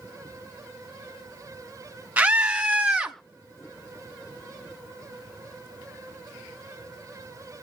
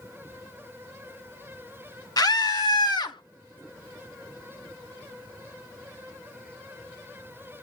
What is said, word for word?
(no speech)